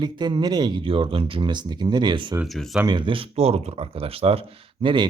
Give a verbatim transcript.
Birlikte nereye gidiyordun cümlesindeki nereye sözcüğü zamirdir. Doğrudur arkadaşlar. Nereye